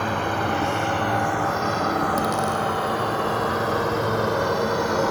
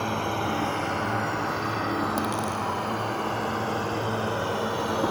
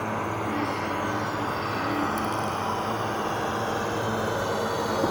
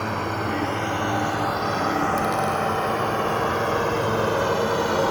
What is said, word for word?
(no speech)